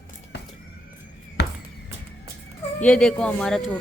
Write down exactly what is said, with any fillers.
ये देखो हमारा छोटा